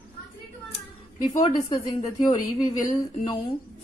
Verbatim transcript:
Before discussing the theory, we will know